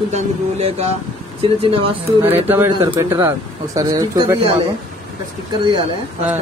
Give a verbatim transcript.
అందుకు లేక చిన్న చిన్న వస్తువులు ఎట్లా పెడతారు? పెట్టరా ఒకసారి స్టిక్కర్ తీయాలి.